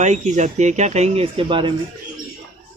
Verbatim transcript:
की जाती है, क्या कहेंगे इसके बारे में?